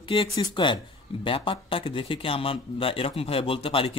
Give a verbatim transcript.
কে x square. ব্যাপারটাকে দেখে কি আমরা এরকম ভাবে বলতে পারি